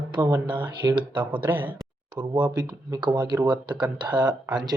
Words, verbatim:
ತತ್ವವನ್ನು ಹೇಳುತ್ತಾ ಹೋದರೆ ಪೂರ್ವಾಭಿಮುಖವಾಗಿರುವತಕ್ಕಂತಹ ಆಂಜನೇಯ